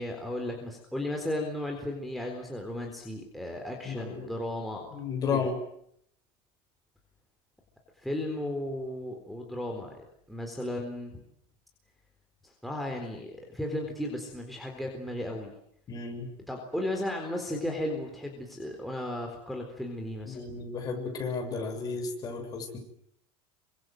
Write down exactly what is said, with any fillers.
اقول لك مثلا، قول لي مثلا نوع الفيلم ايه، عايز مثلا رومانسي، آه، اكشن، دراما كده؟ دراما. فيلم و... ودراما مثلا. صراحة يعني في افلام كتير بس ما فيش حاجة جاية في دماغي قوي. مم. طب قول لي مثلا عن ممثل كده حلو وتحب تس- وانا افكر لك فيلم ليه مثلا. مم. بحب كريم عبد العزيز، تامر حسني.